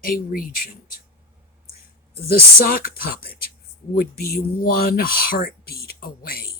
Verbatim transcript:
a regent. The sock puppet would be one heartbeat away.